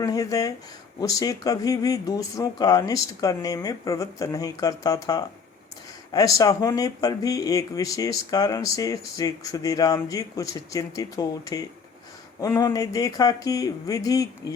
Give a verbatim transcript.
हृदय उसे कभी भी दूसरों का अनिष्ट करने में प्रवृत्त नहीं करता था। ऐसा होने पर भी एक विशेष कारण से श्री क्षुदीराम जी कुछ चिंतित हो उठे। उन्होंने देखा कि विधि